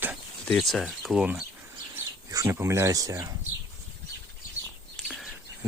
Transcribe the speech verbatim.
здається, колона, якщо не помиляюся,